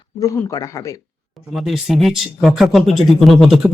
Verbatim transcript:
গ্রহণ করা হবে। আমাদের সি বিচ রক্ষাকল্পে যদি কোনো পদক্ষেপ